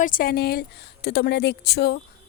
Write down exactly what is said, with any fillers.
Channel. তো তোমরা দেখছো